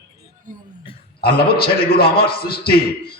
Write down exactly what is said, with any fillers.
আল্লাহ বলছেন এগুলো আমার সৃষ্টি,